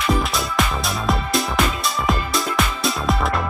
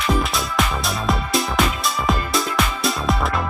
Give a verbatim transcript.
(no speech)